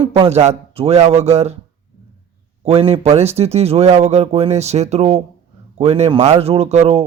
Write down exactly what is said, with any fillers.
પણ જાત જોયા વગર, કોઈની પરિસ્થિતિ જોયા વગર કોઈને છેતરો, કોઈને મારઝૂડ કરો,